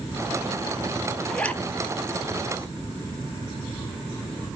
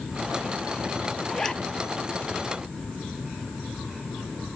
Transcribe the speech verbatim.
(no speech)